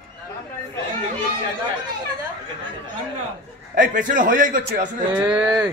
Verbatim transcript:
এই পেছনে হইয়াই করছে আসলে